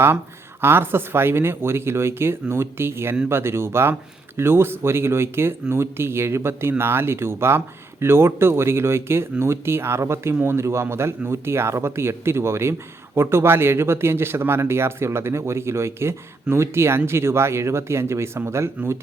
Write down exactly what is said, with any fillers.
R S S ഫൈവിന് ഒരു കിലോയ്ക്ക് നൂറ്റി എൺപത് രൂപ, ലൂസ് ഒരു കിലോയ്ക്ക് നൂറ്റി എഴുപത്തി നാല് രൂപ, ലോട്ട് ഒരു കിലോയ്ക്ക് നൂറ്റി അറുപത്തി മൂന്ന് രൂപ മുതൽ നൂറ്റി അറുപത്തി എട്ട് രൂപ വരെയും, ഒട്ടുപാൽ എഴുപത്തിയഞ്ച് ശതമാനം ഡി ആർ സി ഉള്ളതിന് ഒരു കിലോയ്ക്ക് നൂറ്റി അഞ്ച് രൂപ എഴുപത്തി അഞ്ച് പൈസ മുതൽ നൂറ്റി